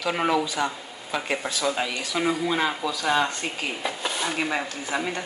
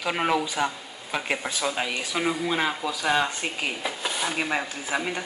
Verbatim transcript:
Esto no lo usa cualquier persona y eso no es una cosa así que alguien vaya a utilizar. Mientras